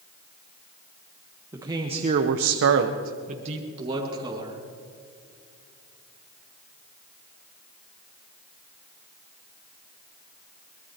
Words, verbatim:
The panes here were scarlet, a deep blood color.